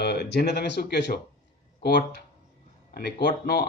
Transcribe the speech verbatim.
જેને તમે શું કહો છો, કોટ, અને કોટનો